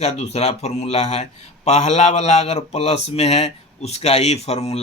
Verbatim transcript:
का दूसरा फार्मूला है, पहला वाला अगर प्लस में है उसका ये फार्मूला